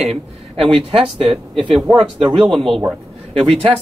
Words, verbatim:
and we test it. If it works, the real one will work. If we test